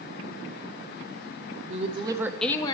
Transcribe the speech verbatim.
We will deliver anywhere